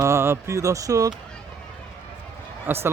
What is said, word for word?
প্রিয় দর্শক, আসসালাম।